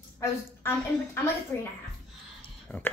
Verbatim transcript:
I was, I'm, in, I'm like a three and a half. Okay.